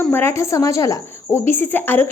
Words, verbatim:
मराठा समाजाला ओबीसीचे आरक्षण